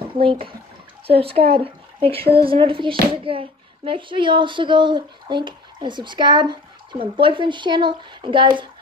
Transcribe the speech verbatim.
link, subscribe, make sure those notifications are good. Make sure you also go link and subscribe to my boyfriend's channel. And guys,